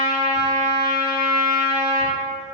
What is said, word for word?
(no speech)